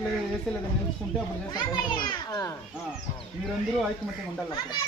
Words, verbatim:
వేసేలేదని తెలుసుకుంటే అప్పుడు చేస్తారు మీరందరూ ఐకమత్యంగా ఉండాలి.